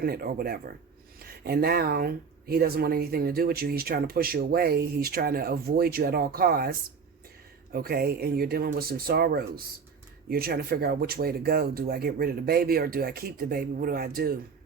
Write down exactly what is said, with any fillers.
or whatever. And now he doesn't want anything to do with you. He's trying to push you away. He's trying to avoid you at all costs. Okay, and you're dealing with some sorrows. You're trying to figure out which way to go. Do I get rid of the baby or do I keep the baby? What do I do?